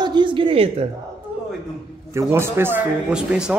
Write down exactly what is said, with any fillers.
Diz, Greta. Tá doido. Eu gosto de pensar